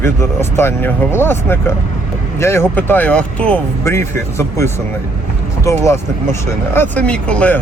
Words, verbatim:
від останнього власника. Я його питаю, а хто в брифі записаний, хто власник машини? А це мій колега.